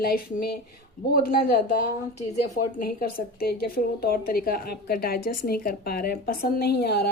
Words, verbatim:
Life में वो उतना ज़्यादा चीज़ें अफोर्ड नहीं कर सकते, या फिर वो तौर तरीका आपका डाइजेस्ट नहीं कर पा रहे हैं, पसंद नहीं आ रहा।